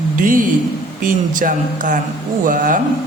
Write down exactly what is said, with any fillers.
dipinjamkan uang